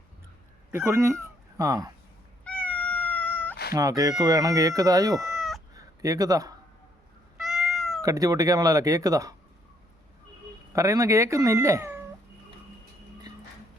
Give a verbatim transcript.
ഈ കുറിഞ്ഞി ആ ആ കേക്ക് വേണം. കേക്ക് തായോ, കേക്ക് താ. കടിച്ച് പൊട്ടിക്കാനുള്ളതല്ല, കേക്ക് താ. പറയുന്ന കേൾക്കുന്നില്ലേ?